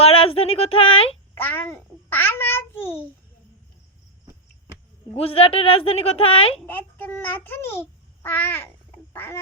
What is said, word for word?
রাজধানী কোথায়? পানাজি। গুজরাটের রাজধানী কোথায়?